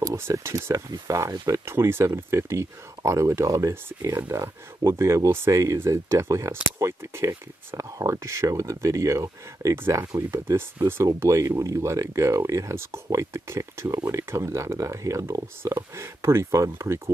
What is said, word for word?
almost said two seventy-five, but twenty-seven fifty Autoadamus. And uh, one thing I will say is that it definitely has quite the kick. It's uh, hard to show in the video exactly, but this, this little blade, when you let it go, it has quite the kick to it when it comes out of that handle. So pretty fun, pretty cool.